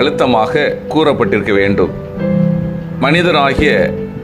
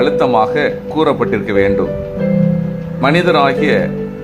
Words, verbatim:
அழுத்தமாக கூறப்பட்டிருக்க வேண்டும். மனிதனாகிய